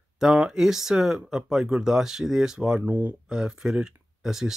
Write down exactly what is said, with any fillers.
ਤਾਂ ਇਸ ਭਾਈ ਗੁਰਦਾਸ ਜੀ ਦੇ ਇਸ ਵਾਰ ਨੂੰ ਫਿਰ ਅਸੀਂ